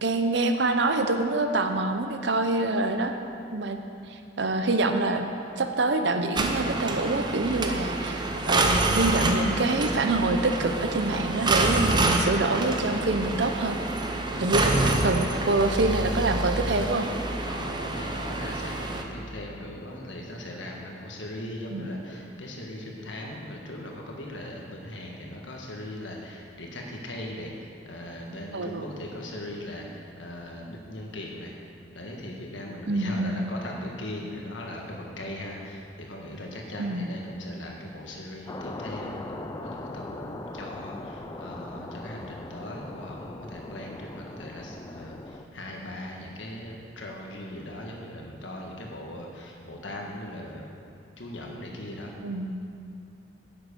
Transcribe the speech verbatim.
Nghe nghe Khoa nói thì tôi cũng rất tò mò muốn đi coi rồi đó. Mà ờ, hy vọng là sắp tới đạo diễn Victor Vũ kiểu như là ờ, ghi nhận những cái phản hồi tích cực ở trên mạng đó để sửa đổi cho phim mình tốt hơn. Hình như phần của phim này là có làm phần tiếp theo đúng không? Tiếp theo rồi thì nó sẽ làm một series giống như là cái series trinh thám mà trước đó có biết là bên Hàn thì nó có series là Detective K này, uh, bên Trung Quốc thì có series là uh, Địch Nhân Kiệt này, đấy thì Việt Nam mình bây giờ là có thằng bên kia nó là cái phần K ha, thì có nghĩa là chắc chắn thì đây cũng sẽ là cái bộ series tiếp theo cho uh, cho cái hành trình tới của có thể plan trên có thể là hai ba những cái trilogy gì đó cho mình coi những cái bộ bộ tam như là Chú Nhẫn này kia đó. Ừ.